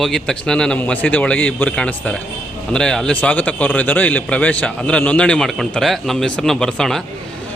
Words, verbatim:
ಹೋಗಿದ ತಕ್ಷಣ ನಮ್ಮ ಮಸೀದಿ ಒಳಗೆ ಇಬ್ಬರು ಕಾಣಿಸ್ತಾರೆ. ಅಂದರೆ ಅಲ್ಲಿ ಸ್ವಾಗತ ಕೋರರು ಇದ್ದರು, ಇಲ್ಲಿ ಪ್ರವೇಶ ಅಂದರೆ ನೋಂದಣಿ ಮಾಡ್ಕೊಳ್ತಾರೆ. ನಮ್ಮ ಹೆಸರನ್ನ ಬರ್ಸೋಣ.